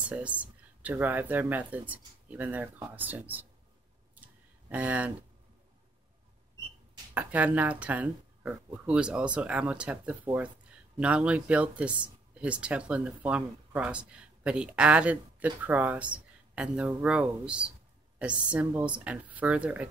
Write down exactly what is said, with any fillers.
derive their methods, even their costumes. And Akhenaten, or who is also Amenhotep the Fourth, not only built this his temple in the form of a cross, but he added the cross and the rose as symbols and further